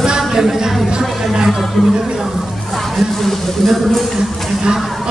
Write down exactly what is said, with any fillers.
ทราบเลยมันจะถึงช่วยกันได้ขอบคุณนะพี่น้องขอบคุณนะคุณนุ๊กนะครับ